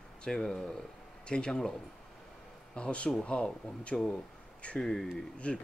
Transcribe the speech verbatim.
这个天香楼，然后十五号我们就去日本。